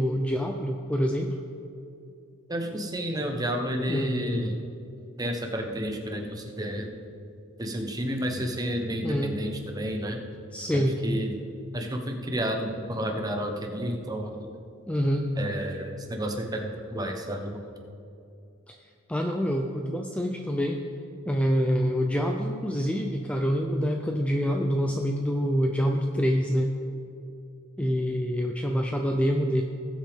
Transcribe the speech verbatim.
O Diablo, por exemplo? Eu acho que sim, né? O Diablo ele Hum, tem essa característica, né, de você ter, ter seu time, mas você ser meio hum, independente também, né? Acho sim. que acho que eu fui criado com o Ragnarok ali, então Uhum. é, esse negócio me pega um pouco mais, sabe? Ah, não, eu curto bastante também. É, o Diablo, inclusive, cara, eu lembro da época do, dia, do lançamento do Diablo três, né? E eu tinha baixado a demo dele.